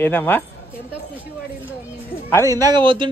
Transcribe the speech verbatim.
ఏదమ్మా ఎంత ఖుషి పడిందో అదే ఇందాక పోతుంటే